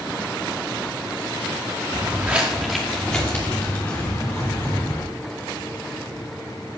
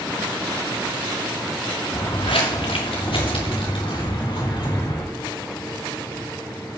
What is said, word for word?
(no speech)